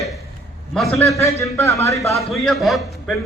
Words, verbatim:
मसले थे जिन पर हमारी बात हुई है, बहुत